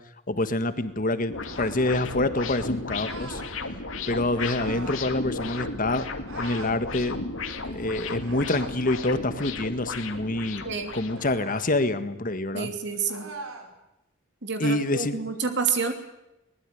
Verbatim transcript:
O puede ser en la pintura, que parece desde afuera todo parece un caos, pero desde adentro para la persona que está en el arte eh, es muy tranquilo y todo está fluyendo así muy, sí. con mucha gracia, digamos, por ahí, ¿verdad? Sí, sí, sí. Yo creo y que decir... mucha pasión.